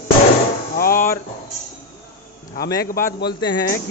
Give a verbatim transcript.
और हम एक बात बोलते हैं कि